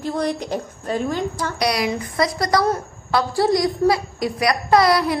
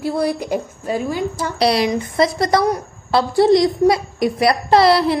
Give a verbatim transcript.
कि वो एक एक्सपेरिमेंट था। एंड सच बताऊं, अब जो लीफ में इफेक्ट आया है